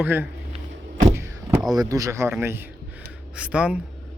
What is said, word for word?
Але дуже гарний стан.